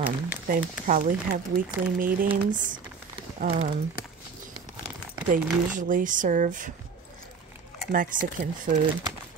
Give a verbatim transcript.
Um, they probably have weekly meetings. Um, they usually serve Mexican food.